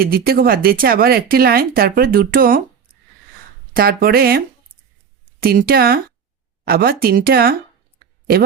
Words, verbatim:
দ্বিতীয় থেকে বাদ দিয়েছি আবার একটি লাইন, তারপরে দুটো, তারপরে তিনটা, আবার তিনটা,